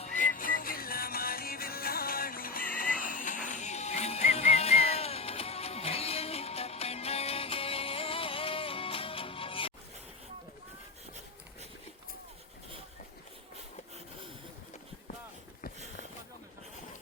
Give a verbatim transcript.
(no speech)